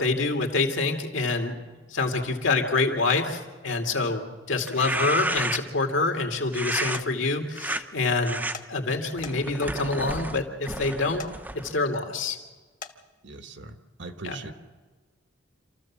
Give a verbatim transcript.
they do what they think, and sounds like you've got a great wife, and so just love her and support her, and she'll do the same for you, and eventually, maybe they'll come along, but if they don't, it's their loss. Yes, sir. I Yeah. appreciate